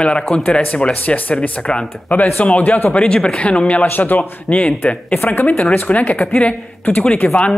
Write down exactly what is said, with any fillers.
Me la racconterei se volessi essere dissacrante. Vabbè, insomma, ho odiato Parigi perché non mi ha lasciato niente. E francamente non riesco neanche a capire tutti quelli che vanno